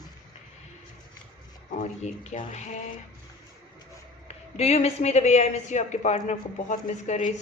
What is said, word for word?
और ये क्या है, do you miss me the way I miss you, आपके पार्टनर को बहुत मिस कर रही